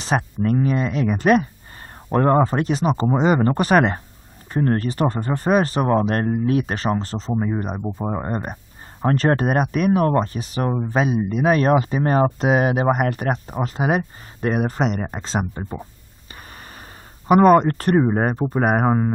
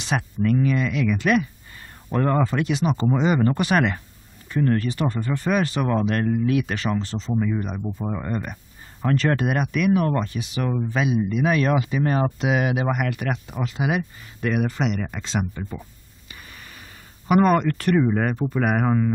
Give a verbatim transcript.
setning egentlig. Og det var i hvert fall ikke snakk om å øve noe særlig. Kunne du ikke stoffet fra før, så var det lite sjans å få med Jularbo på å øve. Han kjørte det rett inn, og var ikke så veldig nøye alltid med at det var helt rett alt heller. Det er det flere eksempel på. Han var utrolig populær, han